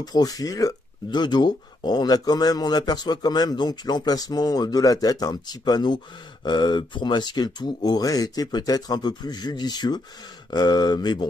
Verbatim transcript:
profil, de dos, on a quand même, on aperçoit quand même donc l'emplacement de la tête. Un petit panneau euh, pour masquer le tout aurait été peut-être un peu plus judicieux, euh, mais bon,